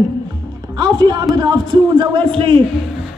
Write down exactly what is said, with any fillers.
Auf die Arme drauf zu, unser Wesley.